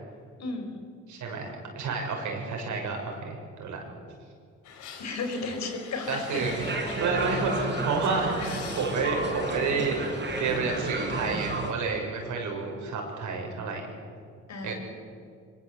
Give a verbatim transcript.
อืม ใช่ไหมใช่โอเคถ้าใช่ก็โอเครู้ละมีการเช็คก่อนก็คือไม่ไม่เพราะว่าผมไม่ผมไม่ได้เรียนมาจากสื่อไทยไงผมก็เลยไม่ค่อยรู้ศัพท์ไทยเท่าไหร่อ่เออ า